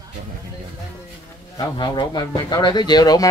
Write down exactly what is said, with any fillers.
Không, không rượu mày, mày câu đây tới chiều rượu mà.